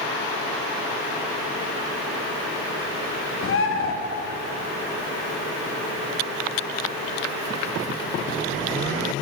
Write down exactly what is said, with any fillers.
(no speech)